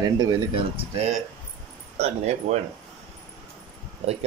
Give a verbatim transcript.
രണ്ട് പേര് കരച്ചിട്ട് അതങ്ങനെ പോയാണ്.